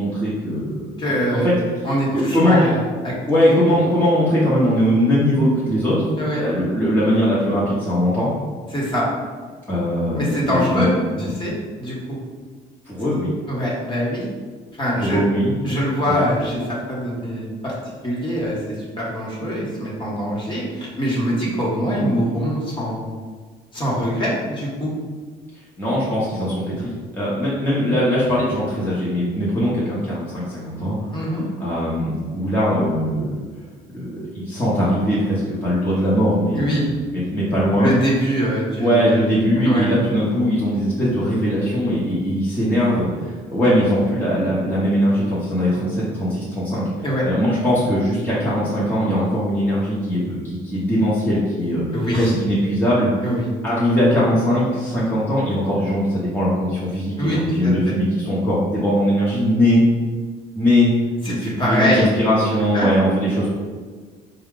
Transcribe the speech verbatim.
Montrer que que en fait, on est toujours comment ac ouais, comment comment montrer quand même on est au même niveau que les autres, Ouais. heu, le la manière la plus rapide, c'est en mentant. C'est ça. Mais c'est Heu, dangereux, sinon tu sais, du coup. Pour eux, oui. Ouais, bah, oui. Enfin, Pour je eux, oui. je le vois, heu, chez certains de mes particuliers, heu, c'est super dangereux, ils se mettent en danger, mais je me dis qu'au moins ils mourront sans sans regret, du coup. Non, je pense qu'ils en sont pétris. Heu, même même là là, je parlais de gens très âgés, mais mais prenons quelqu'un de quarante-cinq-cinquante ans, Mmh mh. hem, où là, heu, le ils sentent arriver presque pas le doigt de la mort, mais Oui. mais mais pas loin. Le début, heu, du Ouais, le début et ouais. là, tout d'un coup, ils ont des espèces de révélations et et et ils s'énervent. Ouais, mais ils ont plus la la la même énergie quand ils en avaient trente-sept-trente-six-trente-cinq. Et ouais. Heu, moi, je pense que jusqu'à quarante-cinq ans, il y a encore une énergie qui est qui qui est démentielle, qui est, heu, Oui. presque inépuisable. Oui. Arrivé à quarante-cinq-cinquante ans, il y a encore des gens, ça dépend de leur condition physique et Oui, leur tout à hygiène de fait. vie, qui sont encore débordants d'énergie, mais mais C'est plus il manque pareil. d'inspiration, Ouais. ouais, on fait des choses